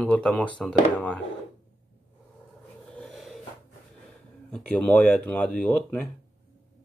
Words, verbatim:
Vou estar mostrando também a marca. Aqui o molho é de um lado e outro, né?